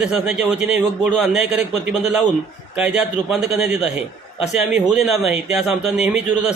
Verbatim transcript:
शासनाच्या वतीने युवक बोर्डवर अन्यायकारक प्रतिबंध लावून कायद्यात रूपांतर करण्यात येत आहे, असे आम्ही होऊ देणार नाही. त्यास आमचा नेहमीच विरोध